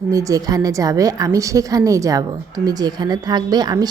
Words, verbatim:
তুমি যেখানে যাবে আমি সেখানেই যাব, তুমি যেখানে থাকবে আমি